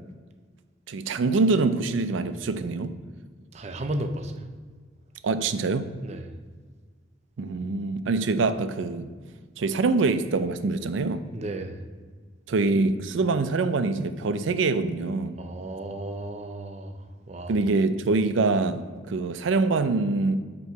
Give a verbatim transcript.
저기 장군들은 보실 일이 많이 없으셨겠네요. 아, 한 번도 못 봤어요. 아 진짜요? 네. 음, 아니 저희가 아까 그 저희 사령부에 있다고 말씀드렸잖아요. 네. 저희 수도방 사령관이 이제 별이 세 개거든요. 어... 와. 근데 이게 저희가 그 사령관